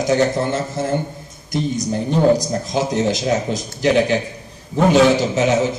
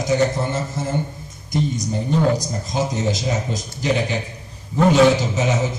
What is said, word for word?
betegek vannak, hanem tíz, meg nyolc, meg hat éves rákos gyerekek. Gondoljatok bele, hogy